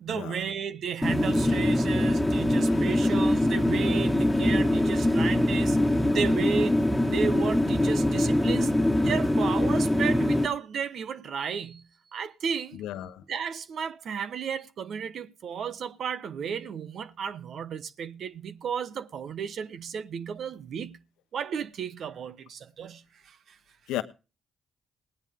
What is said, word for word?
The Yeah. way they handle stresses teaches patience, the way they care teaches kindness, the way they work teaches disciplines. Their power spread without them even trying. I think Yeah. that's my family and community falls apart when women are not respected because the foundation itself becomes weak. What do you think about it, Santosh? Yeah.